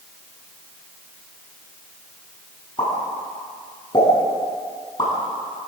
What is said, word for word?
(no speech)